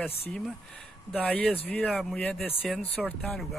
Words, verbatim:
acima, daí eles viram a mulher descendo e soltaram o gás.